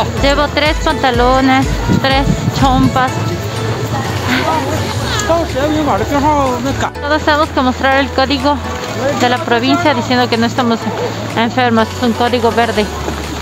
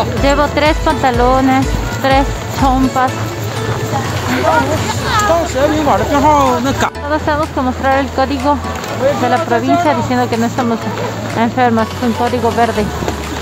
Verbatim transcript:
Llevo tres pantalones, tres chompas. Todos tenemos que mostrar el código de la provincia diciendo que no estamos enfermos. Es un código verde.